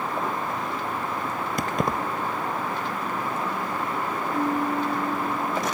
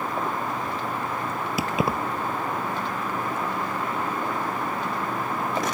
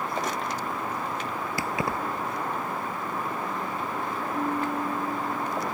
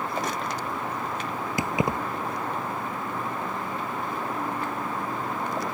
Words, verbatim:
(no speech)